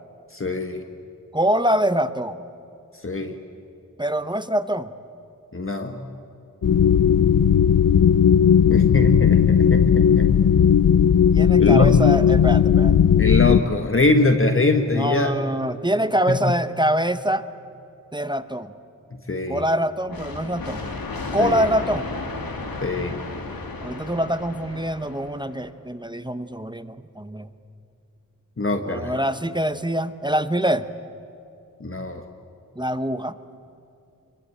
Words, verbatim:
Sí. Cola de ratón. Sí. Pero no es ratón. No. Tiene cabeza de... Espérate, espérate. Loco, ríndete, ríndete no, ya. No, no, no. Tiene cabeza de, cabeza de ratón. Sí. Cola de ratón, pero no es ratón. Cola sí. de ratón. Sí. Ahorita tú la estás confundiendo con una que, que me dijo mi sobrino también. No, claro. Pero era así que decía, el alfiler. No. La aguja.